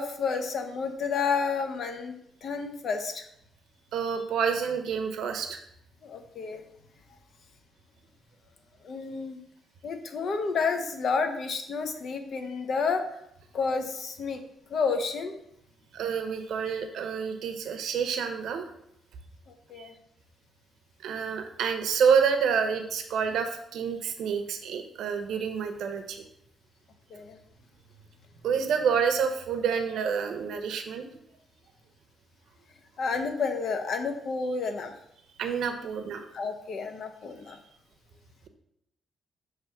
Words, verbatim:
of Samudra Manthan first. Uh, poison came first. Okay. Mm. With whom does Lord Vishnu sleep in the cosmic ocean? Uh, we call uh, it is uh, Sheshanga, Okay. uh, and so that uh, it's called of king snakes uh, during mythology. Okay. Who is the goddess of food and uh, nourishment? Uh, Anupurna. Anupurna. Annapurna. Okay, Annapurna.